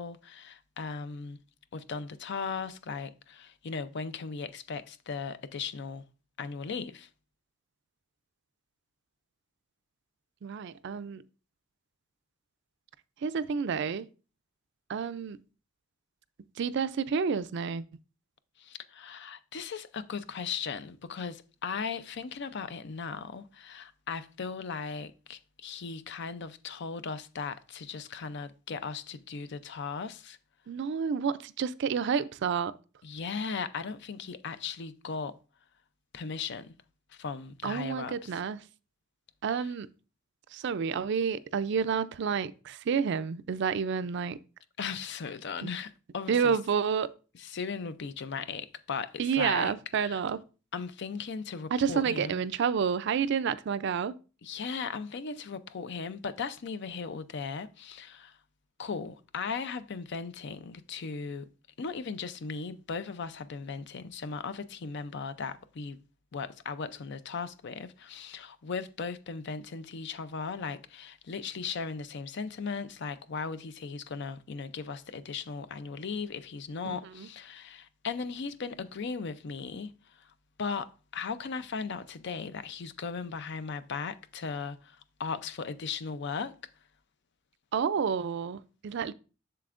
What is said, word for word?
Um, we've done the task, like, you know, when can we expect the additional annual leave? Right. Um, here's the thing though. Um, do their superiors know? This is a good question because I, thinking about it now, I feel like he kind of told us that to just kind of get us to do the task. No, what? Just get your hopes up. Yeah, I don't think he actually got permission from the Oh higher my ups. goodness. Um, sorry, are we, are you allowed to like sue him? Is that even like I'm so done. Obviously, s- doable? suing would be dramatic, but it's Yeah, like fair enough. I'm thinking to I just want report to get him him. in trouble. How are you doing that to my girl? Yeah, I'm thinking to report him, but that's neither here or there. Cool. I have been venting to not even just me, both of us have been venting. So my other team member that we worked, I worked on the task with, we've both been venting to each other, like literally sharing the same sentiments. Like, why would he say he's gonna, you know, give us the additional annual leave if he's not? Mm-hmm. And then he's been agreeing with me, but how can I find out today that he's going behind my back to ask for additional work? Oh, is that?